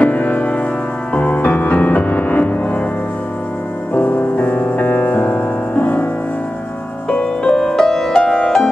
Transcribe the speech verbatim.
(no speech)